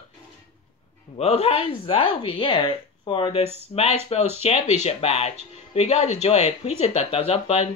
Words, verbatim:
Well guys, that'll be it for the Smash Bros. Championship match. If you guys enjoy it, please hit that thumbs up button.